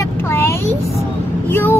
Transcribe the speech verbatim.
place. You